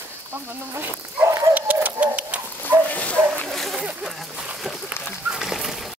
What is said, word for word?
Mama naman.